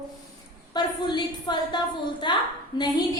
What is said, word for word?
प्रफुल्लित फलता फूलता नहीं